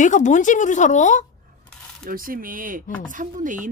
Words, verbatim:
얘가 뭔 재미로 살아? 열심히 응. 삼분의 이